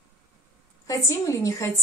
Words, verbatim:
Хотим или не хотим.